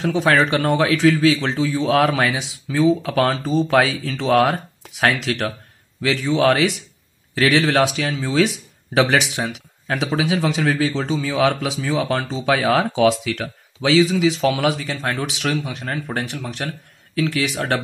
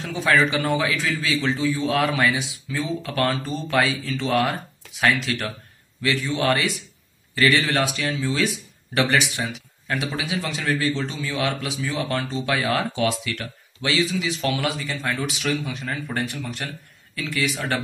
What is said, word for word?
को find out करना होगा, it will be equal to you are minus mu upon two pi into are sine theta, where you are is radial velocity and mu is doublet strength, and the potential function will be equal to mu r plus mu upon two pi r cos theta. By using these formulas we can find out stream function and potential function in case a doublet